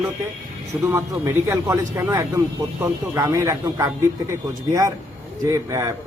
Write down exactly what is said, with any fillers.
শুধুমাত্র medical college কেন, একদম প্রত্যন্ত গ্রামের একদম কাকদ্বীপ থেকে কোচবিহার যে